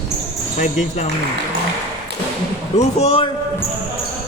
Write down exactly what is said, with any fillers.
five games lang ang two four!